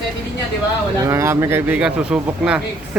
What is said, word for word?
Pwede din niya, di ba? Wala yung aming kaibigan, susubok na.